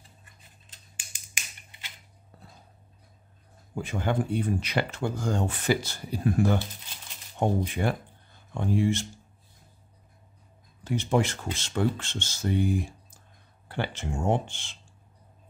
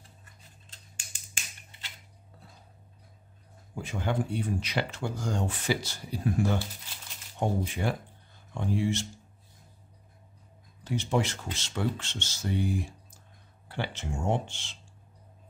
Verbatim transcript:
which I haven't even checked whether they'll fit in the holes yet. I'll use these bicycle spokes as the connecting rods,